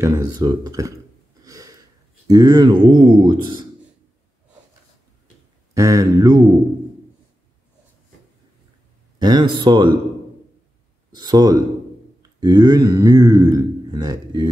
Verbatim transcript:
كنهزو دقيقة. اون روت، ان لو، ان سول، سول، اون مول، هنا